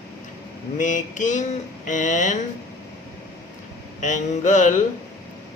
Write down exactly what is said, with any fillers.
making an angle